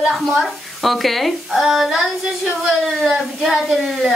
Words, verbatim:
الأحمر. اوكي. آه لا ننسى نشوف الفيديوهات